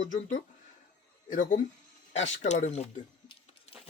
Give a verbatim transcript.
পর্যন্ত এরকম অ্যাশ কালারের মধ্যে।